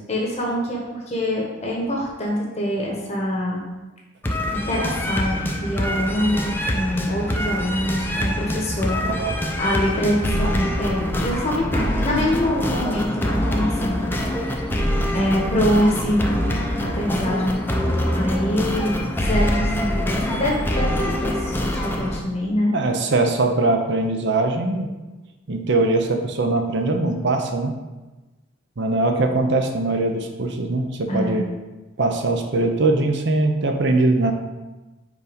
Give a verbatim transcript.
Eles falam que é porque é importante ter essa interação de aluno com outros alunos, com o professor, ali para eles forem, é, forem no mesmo ambiente, né, assim, é, para o ensino, aprendizagem. Aí, fizeram assim, deve ter isso também, né? É, se é só para aprendizagem, em teoria, se a pessoa não aprende, ela não passa, né? Mas não é o que acontece na maioria dos cursos, né? Você pode passar os períodos todinhos sem ter aprendido nada.